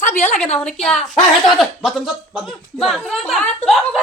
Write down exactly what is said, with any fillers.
চাবিয়ে লাগে না হলে কিয়া হ্যাঁ হ্যাঁ বাতন বাত